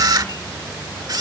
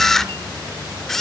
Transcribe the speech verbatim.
(no speech)